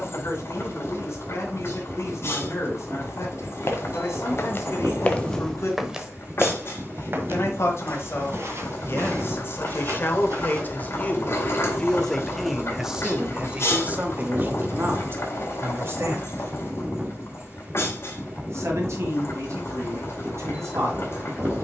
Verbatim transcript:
I heard one of the weakest bad music leaves my nerves and are affected, but I sometimes get a hit from good music. Then I thought to myself, yes, such a shallow pate as you feels a pain as soon as he hears something which he cannot understand. seventeen eighty-three, to his father.